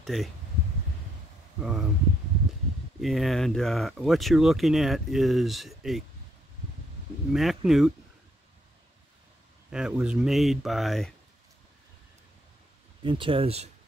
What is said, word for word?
day. Um, and uh, what you're looking at is a Macnute that was made by Intez